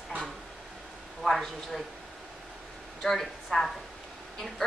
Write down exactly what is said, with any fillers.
and the water's usually dirty, sadly. In